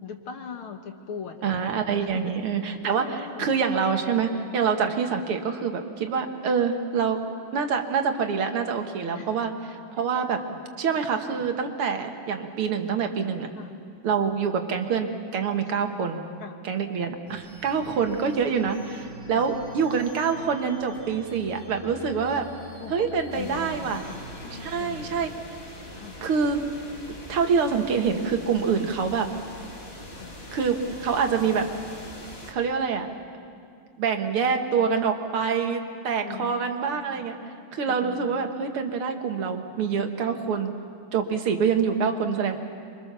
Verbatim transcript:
หรือเปล่า? เจ็บปวด ออา ะไรอย่าองะไรเงี้ย อย่างงี้ เออ แต่ว่าคืออย่างเรา ใช่ไหม อย่างเราจากที่สังเกต ก็คือแบบคิดว่า เออ เราน่าจะ น่าจะพอดีแล้ว น่าจะโอเคแล้ว เพราะว่า เพราะว่าแบบ เชื่อไหมคะ คือตั้งแต่อย่างปี หนึ่ง ตั้งแต่ปี หนึ่ง อะ ค่ะ เราอยู่กับแก๊งเพื่อน แก๊งเรามี เก้า คน ค่ะ แก๊งเด็กเรียนอะ เก้า คนก็เยอะอยู่นะ แล้วอยู่กัน เก้า คนยันจบปี สี่ อะ แบบรู้สึกว่าแบบ โอ้ เฮ้ย เป็นไปได้ว่ะ ใช่ ค่ะ ๆ คือเท่าที่เราสังเกตเห็น คือกลุ่มอื่นเขาแบบ คือเขาอาจจะมีแบบ เขาเรียกว่าอะไรอะ แบ่งแยกตัวกันออกไป แตกคอกันบ้าง อะไรอย่างเงี้ย คือเรารู้สึกว่าแบบ เฮ้ย เป็นไปได้ กลุ่มเรามีเยอะ เก้า คน จบปี สี่ ก็ยังอยู่ เก้า คน แสดง